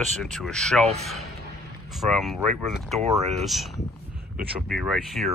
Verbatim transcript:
this into a shelf from right where the door is, which will be right here.